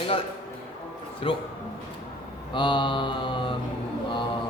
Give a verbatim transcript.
Tinggal. Seru. Um, uh,